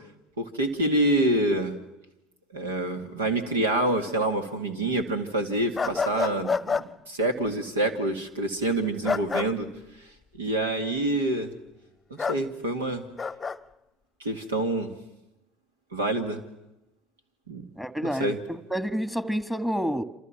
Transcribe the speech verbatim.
Por que que ele é, vai me criar, sei lá, uma formiguinha para me fazer passar séculos e séculos crescendo, me desenvolvendo? E aí, não sei, foi uma questão válida. É Não verdade. sei. A verdade é que a gente só pensa no,